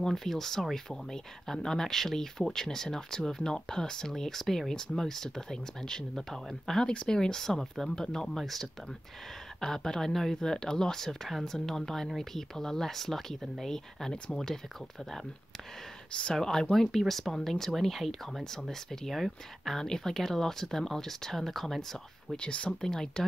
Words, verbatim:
One feels sorry for me. Um, I'm actually fortunate enough to have not personally experienced most of the things mentioned in the poem. I have experienced some of them, but not most of them. Uh, but I know that a lot of trans and non-binary people are less lucky than me, and it's more difficult for them. So I won't be responding to any hate comments on this video, and if I get a lot of them, I'll just turn the comments off, which is something I don't